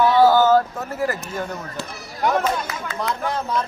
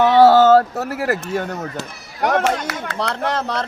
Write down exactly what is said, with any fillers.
तो नहीं रखी है उन्हें बोलता भाई मारना है मारना